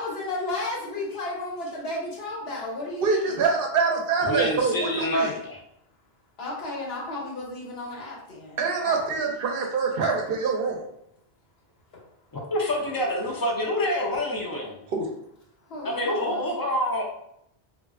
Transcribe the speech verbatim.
I was in the last replay room with the baby Trump battle. What do you? We just had a battle Saturday. Okay, and I probably wasn't even on the app then. And I still transferred traffic to your room. What the fuck you got to do? Fucking who the hell room you in? Who? I mean, who? Who? who uh,